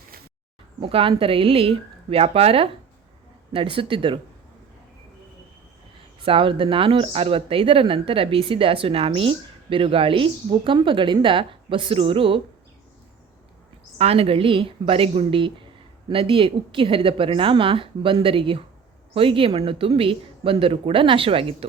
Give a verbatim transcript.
ಮುಖಾಂತರ ಇಲ್ಲಿ ವ್ಯಾಪಾರ ನಡೆಸುತ್ತಿದ್ದರು. ಸಾವಿರದ ನಾನ್ನೂರ ಅರವತ್ತೈದರ ನಂತರ ಬೀಸಿದ ಸುನಾಮಿ, ಬಿರುಗಾಳಿ, ಭೂಕಂಪಗಳಿಂದ ಬಸ್ರೂರು, ಆನಗಳ್ಳಿ, ಬರೆಗುಂಡಿ ನದಿಯೇ ಉಕ್ಕಿ ಹರಿದ ಪರಿಣಾಮ ಬಂದರಿಗೆ ಹೊಯ್ಗೆ ಮಣ್ಣು ತುಂಬಿ ಬಂದರು ಕೂಡ ನಾಶವಾಗಿತ್ತು.